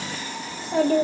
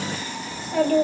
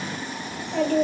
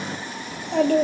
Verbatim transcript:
Aduh.